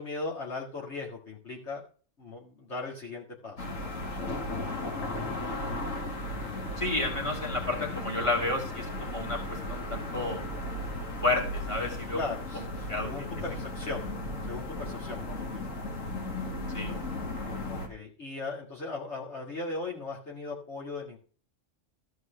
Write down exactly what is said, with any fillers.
miedo al alto riesgo que implica mo- dar el siguiente paso. Sí, al menos en la parte como yo la veo, sí es como una cuestión un tanto fuerte, ¿sabes? Sí veo Claro, complicado según tu que, que se... percepción, según tu percepción, como tú dices. Sí. Ok, y ah, entonces a, a- a día de hoy no has tenido apoyo de ningún